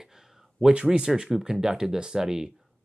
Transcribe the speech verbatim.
Which research group conducted this study?